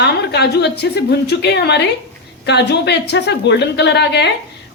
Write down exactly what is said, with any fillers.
बादाम और काजू अच्छे से भुन चुके हैं, हमारे काजुओं पे अच्छा सा गोल्डन कलर आ गया है